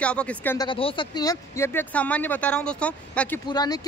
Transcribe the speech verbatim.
क्या वक्त इसके अंतर्गत हो सकती हैं, ये भी एक सामान्य बता रहा हूँ दोस्तों। बाकी पुरानी